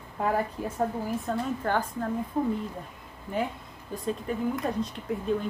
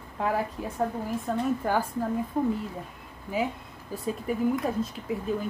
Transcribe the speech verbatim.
para que essa doença não entrasse na minha família, né? Eu sei que teve muita gente que perdeu